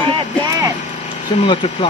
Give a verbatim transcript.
Similar to plant.